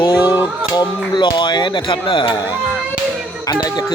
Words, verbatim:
คมลอยนะครับเนอะอันใดจะ